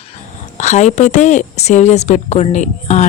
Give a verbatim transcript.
Hype అయితే save చేసి పెట్టుకోండి.